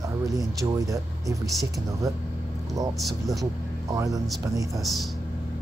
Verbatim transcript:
I really enjoyed it, every second of it. Lots of little islands beneath us,